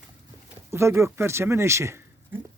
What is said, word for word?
Bu da gökperçemin eşi.